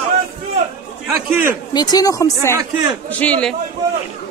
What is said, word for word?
حكيم مئتين وخمسين جيلي.